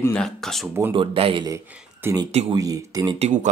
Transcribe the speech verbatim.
na kasobon dɔ dayɛlɛ tenitigiw ye tenitigiw ka